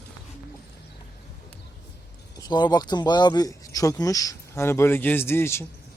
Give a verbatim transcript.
Sonra baktım bayağı bir çökmüş. Hani böyle gezdiği için.